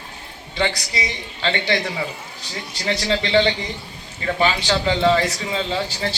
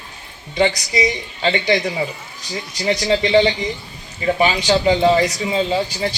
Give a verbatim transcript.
డ్రగ్స్కి అడిక్ట్ అవుతున్నారు. చిన్న చిన్న పిల్లలకి ఇక్కడ పాన్ షాప్లల్లో, ఐస్ క్రీమ్లల్లో చిన్న